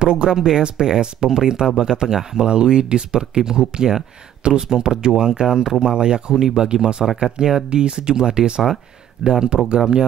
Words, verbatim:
Program B S P S pemerintah Bangka Tengah melalui Disperkimhubnya terus memperjuangkan rumah layak huni bagi masyarakatnya di sejumlah desa, dan programnya